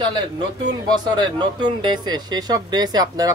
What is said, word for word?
সালের নতুন বছরের নতুন ড্রেসে সেসব ড্রেসে আপনারা